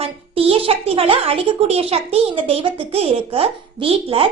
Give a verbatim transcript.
தீய சக்திகளை அழிக்கக்கூடிய சக்தி இந்த தெய்வத்துக்கு இருக்கு. வீட்டுல